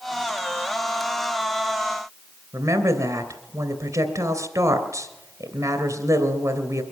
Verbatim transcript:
Remember that when the projectile starts, it matters little whether we